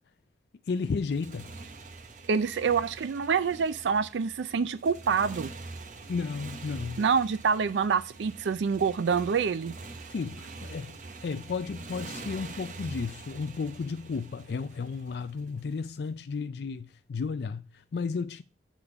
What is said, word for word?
Ele rejeita. Ele se eu acho que ele não é rejeição, acho que ele se sente culpado. Não, não. Não, de estar tá levando as pizzas e engordando ele? Sim, é, é, pode, pode ser um pouco disso, um pouco de culpa. É, é um lado interessante de, de, de olhar. Mas eu te